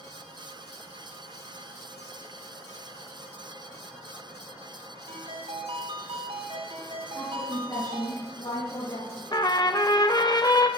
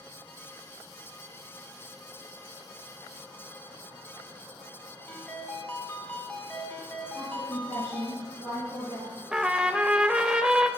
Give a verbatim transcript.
Confession, life or death.